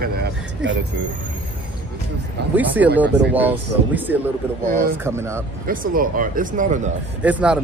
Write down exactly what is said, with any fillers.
Attitude. We see a little bit of walls though. We see a little bit of walls yeah, coming up. It's a little art. It's not enough. It's not enough.